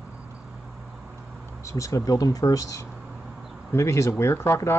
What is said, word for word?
So I'm just going to build him first. Maybe he's a were crocodile.